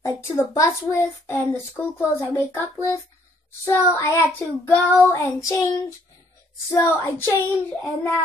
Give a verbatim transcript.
like to the bus with and the school clothes I wake up with. So I had to go and change. So I changed and now